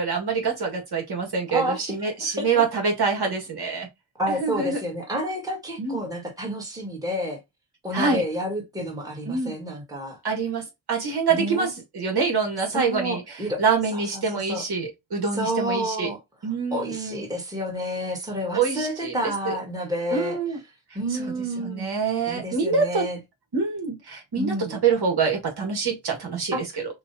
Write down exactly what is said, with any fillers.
あれ、あんまりガツはガツはいけませんけれど、ああ。締め締めは食べたい派ですね。ああ、そうですよね。あれが結うん。構なんか楽しみで、おはい。鍋やるっていうのもありうん。ません？なんか。あります。味変ができまね。すよね、いろんな最後にそう、いろラーメンそうそうにしてもいそうそう。いし、うどんにしてもいいし。うそう、美味しいーん。ですよね。それ美味忘れてしいです。た、う鍋。ーん、うそうですよーん、いいね。ですみんなとね。うん、みんなと食うん。べる方がやっぱ楽しいっちゃ楽しいであすけど。